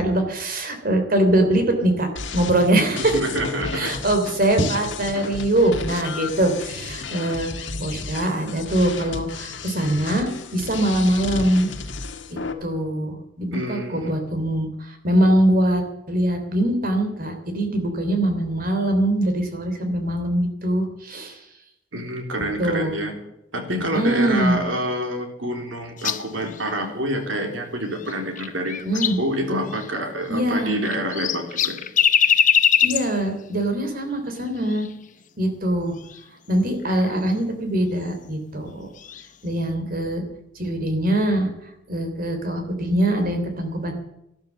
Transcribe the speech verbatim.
Aduh, kelibet-belibet nih Kak ngobrolnya. Observatorium, nah gitu. Uh, Bosda ada tuh kalau kesana bisa malam-malam itu dibuka kok buat umum. Memang buat lihat bintang Kak, jadi dibukanya memang malam dari sore sampai malam gitu. Hmm, keren-keren Tuh. ya. Tapi kalau daerah Hmm. eh, Gunung Tangkuban Parahu ya kayaknya aku juga pernah dengar dari temanku Hmm. itu apakah apa di Iya. daerah Lembang juga? Iya, jalurnya sama ke sana gitu. Nanti a- arahnya tapi beda gitu. Ada yang ke Ciwidey-nya, ke, ke Kawah Putihnya, ada yang ke Tangkuban